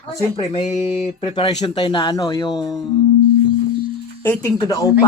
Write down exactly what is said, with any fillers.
At siyempre, may preparation tayo na ano, yung eating to the opa.